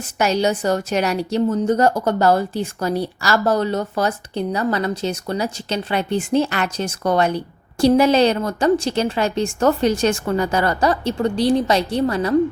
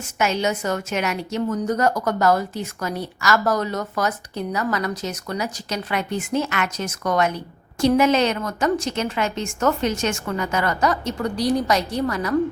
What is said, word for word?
స్టైల్లో సర్వ్ చేయడానికి ముందుగా ఒక బౌల్ తీసుకొని ఆ బౌల్లో ఫస్ట్ కింద మనం చేసుకున్న చికెన్ ఫ్రై పీస్ని యాడ్ చేసుకోవాలి. కింద లేయర్ మొత్తం చికెన్ ఫ్రై పీస్తో ఫిల్ చేసుకున్న తర్వాత ఇప్పుడు దీనిపైకి మనం